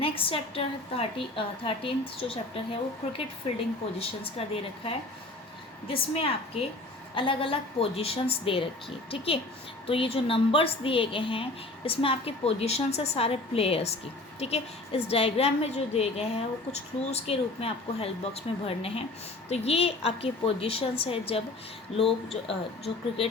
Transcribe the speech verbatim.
Next chapter thirty thirteenth जो chapter है वो क्रिकेट फील्डिंग पोजीशंस का दे रखा है, जिसमें आपके अलग अलग पोजीशंस दे रखी है। ठीक है, तो ये जो नंबर्स दिए गए हैं इसमें आपके पोजीशंस है सारे प्लेयर्स की। ठीक है, इस डायग्राम में जो दिए गए हैं वो कुछ क्लूज़ के रूप में आपको हेल्प बॉक्स में भरने हैं। तो ये आपके पोजीशंस है जब लोग जो जो क्रिकेट